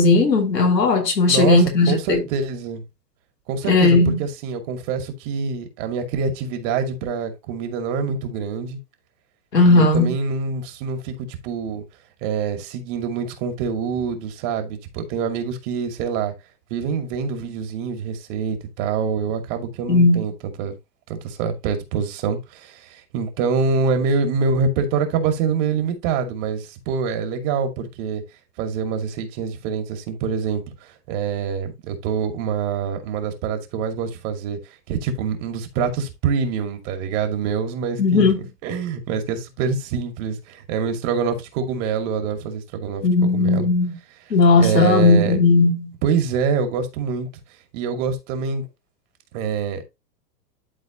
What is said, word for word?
Zinho é uma ótima. Chegar em Nossa, casa com e ter. certeza. Com certeza, É, porque assim, eu confesso que a minha criatividade para comida não é muito grande. E eu aham, também não, não fico, tipo, é, seguindo muitos conteúdos, sabe? Tipo, eu tenho amigos que, sei lá, vivem vendo videozinho de receita e tal. Eu acabo que eu não sim, tenho tanta, tanta essa predisposição. Então, é meio, meu repertório acaba sendo meio limitado, mas, pô, é legal, porque fazer umas receitinhas diferentes assim, por exemplo, é, eu tô, uma, uma das paradas que eu mais gosto de fazer, que é tipo um dos pratos premium, tá ligado? Meus, mas que, uhum, mas que é super simples. É um estrogonofe de cogumelo, eu adoro fazer estrogonofe de cogumelo. uhum. Nossa, amo É, também. pois é, eu gosto muito. E eu gosto também.